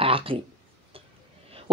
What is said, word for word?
عقلي.